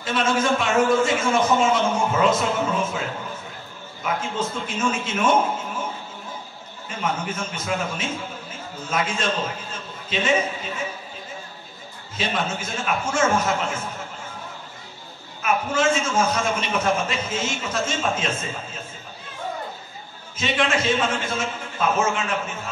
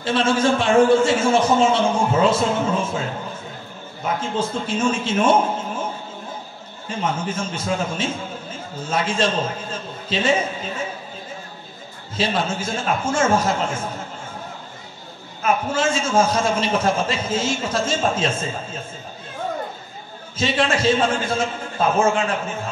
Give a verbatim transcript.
এই মানুহকেইজন পাৰ হৈ গ'ল যে এইকেইজন অসমৰ মানুহবোৰ ঘৰৰ ওচৰৰ মানুহৰ ওচৰে বাকী বস্তু কিনো নিকিনো সেই মানুহকেইজন বিচৰাত আপুনি লাগি যাব কেলে সেই মানুহকেইজনে আপোনাৰ ভাষা পাতিছে আপোনাৰ যিটো ভাষাত আপুনি কথা পাতে সেই কথাটোৱে পাতি আছে সেইকাৰণে সেই মানুহকেইজনক পাবৰ কাৰণে আপুনি